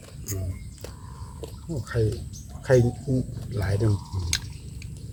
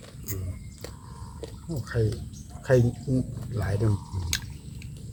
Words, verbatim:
โอ้ไข่ไข่หลายเด้อ